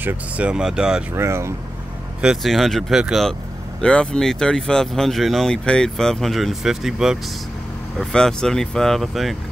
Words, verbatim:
Trip to sell my Dodge Ram, fifteen hundred pickup. They're offering me thirty-five hundred and only paid five hundred fifty bucks or five seventy-five, I think.